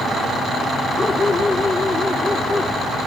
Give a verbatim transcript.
(no speech)